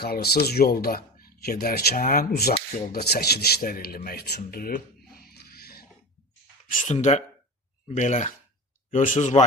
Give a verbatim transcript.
qalırsınız. Yolda gedərkən uzaq yolda çəkilişlər eləmək üçündür. Üstündə belə görürsünüz